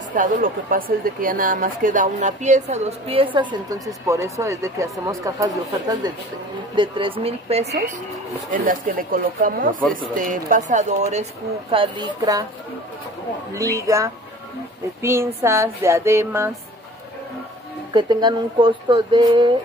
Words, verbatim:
estado, lo que pasa es de que ya nada más queda una pieza, dos piezas, entonces por eso es de que hacemos cajas de ofertas de, de tres mil pesos, en las que le colocamos este pasadores, cuca, licra, liga, de pinzas, diademas, que tengan un costo de